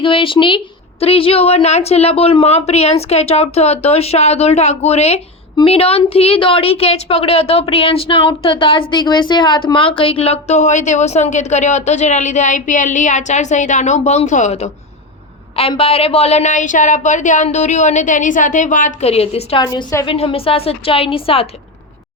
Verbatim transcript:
મેચની ત્રીજી ઓવરના છેલ્લા બોલમાં પ્રિયાંશ કેચ આઉટ થયો હતો. શાર્દુલ ઠાકુરે મિડોનથી દોડી કેચ પકડ્યો હતો. પ્રિયાંશના આઉટ થતાં જ દિગ્વેશે હાથમાં કંઈક લગતો હોય તેવો સંકેત કર્યો હતો, જેના લીધે આઈપીએલની આચારસંહિતાનો ભંગ થયો હતો. એમ્પાયરે બોલરના ઇશારા પર ધ્યાન દોર્યું અને તેની સાથે વાત કરી હતી. સ્ટાર ન્યૂઝ સેવન હંમેશા સચ્ચાઈની સાથે.